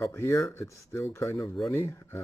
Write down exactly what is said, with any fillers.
up here it's still kind of runny. Uh,